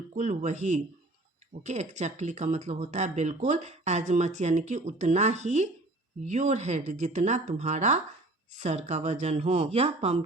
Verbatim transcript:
बिल्कुल वही। Okay, exactly का मतलब होता है बिल्कुल। एज मच यानी कि उतना ही, योर हेड जितना तुम्हारा सर का वजन हो। यह पंप